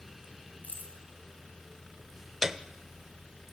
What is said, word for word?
(no speech)